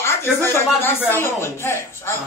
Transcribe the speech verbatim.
I just say that because I see them in cash. I,